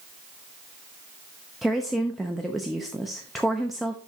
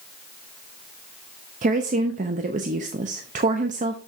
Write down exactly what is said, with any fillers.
Harry soon found that it was useless, tore himself